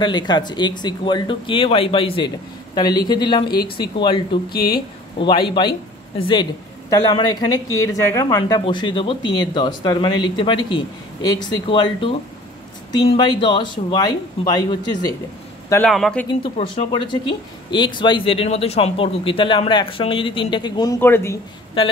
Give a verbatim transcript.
লেখা আছে x equal to K Y by Z, তাহলে লিখে দিলাম x equal to K Y by Z. তাহলে আমরা এখানে কে এর জায়গা মানটা বসিয়ে দেবো তিনের দশ, তার মানে লিখতে পারি কি এক্স ইকুয়াল টু তিন বাই দশ ওয়াই বাই হচ্ছে জেড। তাহলে আমাকে কিন্তু প্রশ্ন করেছে কি এক্স বাই জেডের মধ্যে সম্পর্ক কী, তাহলে আমরা একসঙ্গে যদি তিনটাকে গুণ করে দিই তাহলে